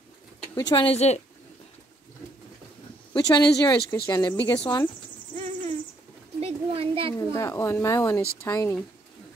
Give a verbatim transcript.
Which one is it? Which one is yours, Christian? The biggest one? Mm-hmm. Big one, that mm, one. That one. My one is tiny.